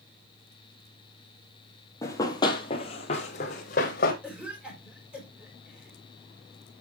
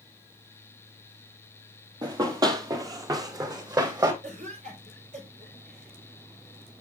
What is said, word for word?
(no speech)